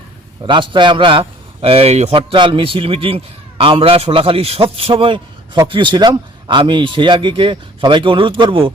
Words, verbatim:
রাস্তায় আমরা এই হরতাল মিছিল মিটিং আমরা সোলাখালী সবসময় সক্রিয় ছিলাম। আমি সেই আগেকে সবাইকে অনুরোধ করব